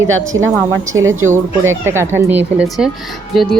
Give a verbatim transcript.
যাচ্ছিলাম, আমার ছেলে জোর করে একটা কাঁঠাল নিয়ে ফেলেছে, যদিও